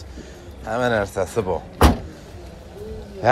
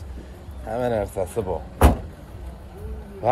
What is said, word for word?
Hemen ertesi bu.